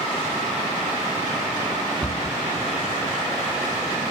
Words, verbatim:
(no speech)